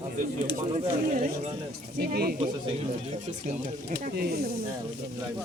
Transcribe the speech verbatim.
Sige.